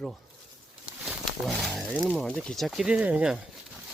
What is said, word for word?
와, 여기는 뭐 완전 기찻길이네, 그냥.